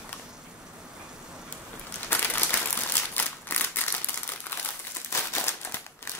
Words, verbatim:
(no speech)